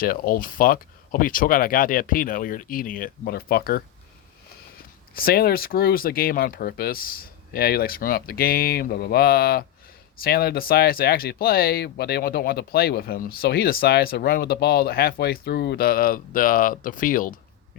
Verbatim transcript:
shit, old fuck. Hope you choke on a goddamn peanut when you're eating it, motherfucker. Sandler screws the game on purpose. Yeah, you like screwing up the game, blah, blah, blah. Sandler decides to actually play, but they don't want to play with him. So he decides to run with the ball halfway through the uh, the the field.